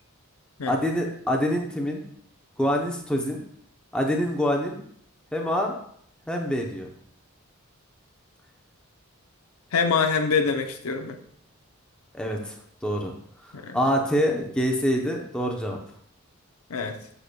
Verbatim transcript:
Hı. Adenin, adenin timin, guanin sitozin, adenin guanin hem A hem B diyor. Hem A hem B demek istiyorum ben. Evet, doğru. Hı. A, T, G, S'ydi. Doğru cevap. Evet.